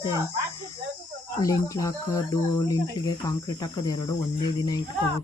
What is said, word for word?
Lintel ಹಾಕೋದು ಲಿಂಟ್ಲಿಗೆ concrete ಹಾಕೋದು ಎರಡು ಒಂದೇ ದಿನ ಇಟ್ಕೋಬೇಕು.